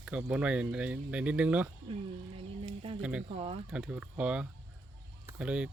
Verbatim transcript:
ก็บนไว้ในในนิดนึงเนาะอืมในนิดนึงตั้งที่เพิ่นขอตั้งที่เพิ่นขอก็เลย